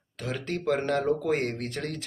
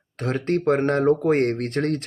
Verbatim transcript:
ધરતી પરના લોકોએ વીજળી